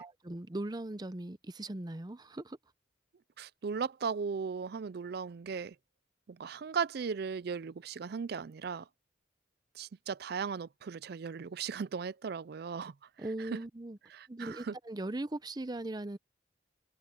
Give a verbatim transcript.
좀 놀라운 점이 있으셨나요? 놀랍다고 하면 놀라운 게 뭔가 한 가지를 열일곱 시간 한 게 아니라 진짜 다양한 어플을 제가 열일곱 시간 동안 했더라고요. 오. 하긴 일단 열일곱 시간이라는